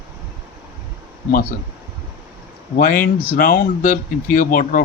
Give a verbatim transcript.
muscle. Winds round the inferior border of